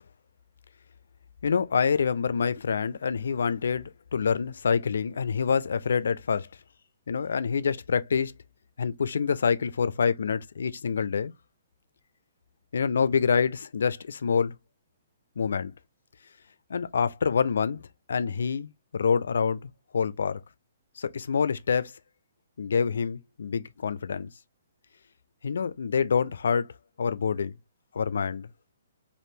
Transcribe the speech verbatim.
You know, I remember my friend and he wanted to learn cycling and he was afraid at first. You know, and he just practiced and pushing the cycle for five minutes each single day. You know, no big rides, just small movement. And after one month, and he rode around whole park. So small steps gave him big confidence. You know, they don't hurt our body, our mind.